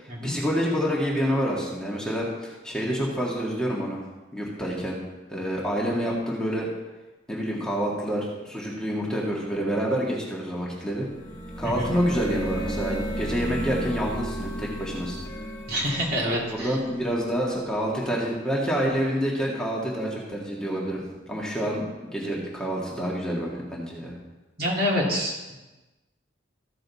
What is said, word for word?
Psikolojik olarak iyi bir yanı var aslında. Yani mesela şeyde çok fazla özlüyorum onu yurttayken. Ee, ailemle yaptığım böyle ne bileyim kahvaltılar, sucuklu yumurta yapıyoruz böyle beraber geçiriyoruz o vakitleri. Hı hı. Kahvaltının o güzel yanı var mesela. Gece yemek yerken yalnızsın, tek başınasın. Evet. Oradan biraz daha kahvaltı tercih belki aile evindeyken kahvaltıyı daha çok tercih ediyor olabilirim. Ama şu an gece kahvaltısı daha güzel bence bence ya. Yani evet.